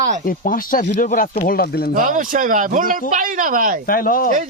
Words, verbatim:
এই পাঁচটা ভিডিওর পর আজকে ভোল্ডার দিলেন অবশ্যই ভাই ভোল্ডার পাই না ভাই তাই লো